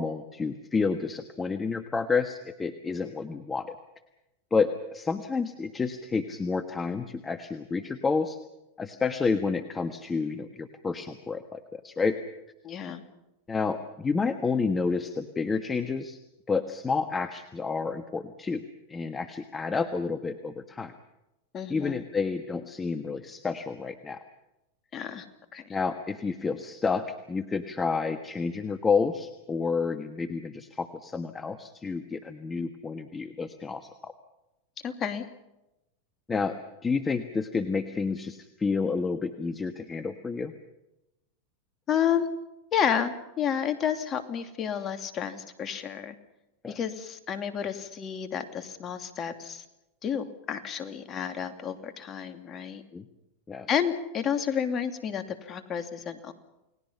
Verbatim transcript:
normal to feel disappointed in your progress if it isn't what you wanted. But sometimes it just takes more time to actually reach your goals, especially when it comes to, you know, your personal growth like this, right? Yeah. Now, you might only notice the bigger changes, but small actions are important too and actually add up a little bit over time, even Hmm. if they don't seem really special right now. Yeah. Okay. Now, if you feel stuck, you could try changing your goals or you know, maybe even just talk with someone else to get a new point of view. Those can also help. Okay. Now, do you think this could make things just feel a little bit easier to handle for you? Um, yeah, yeah, it does help me feel less stressed for sure Okay. because I'm able to see that the small steps do actually add up over time, right? Mhm. Yeah. And it also reminds me that the progress isn't al-